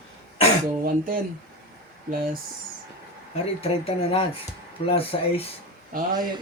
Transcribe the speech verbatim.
So, one ten plus, hari, thirty na na, plus size. Ay,